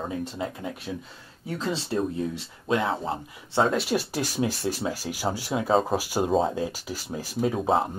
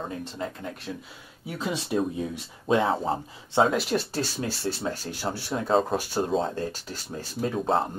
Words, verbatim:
an internet connection, you can still use without one. So let's just dismiss this message. So I'm just going to go across to the right there to dismiss, middle button.